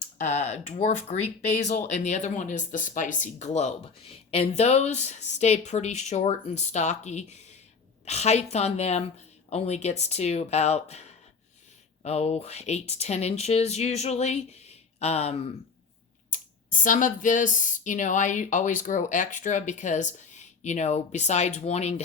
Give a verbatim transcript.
uh, dwarf Greek basil, and the other one is the spicy globe. And those stay pretty short and stocky. Height on them only gets to about, oh, eight to ten inches usually. Um, some of this, you know, I always grow extra because, you know, besides wanting to